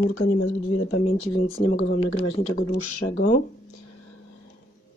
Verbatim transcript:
Komórka nie ma zbyt wiele pamięci, więc nie mogę Wam nagrywać niczego dłuższego.